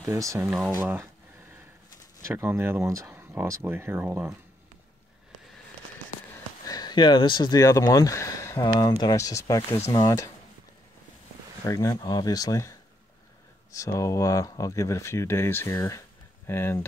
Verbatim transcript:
this, and I'll uh, check on the other ones possibly. Here, hold on. Yeah, this is the other one um, that I suspect is not pregnant, obviously. So uh, I'll give it a few days here, and